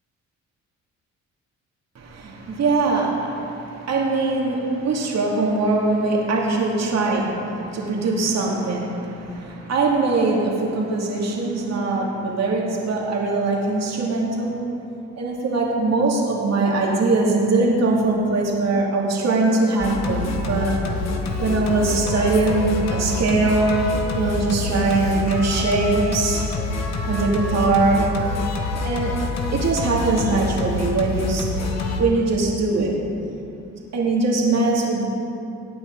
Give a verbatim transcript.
Yeah, I mean, we struggle more when we actually try to produce something. I made a few compositions, not with lyrics, but I really like instrumental. And I feel like most of my ideas didn't come from a place where I was trying to hack them, but when I was studying a scale, when I was just trying to make shapes on the guitar, and it just happens naturally when you s- when you just do it. And it just messes with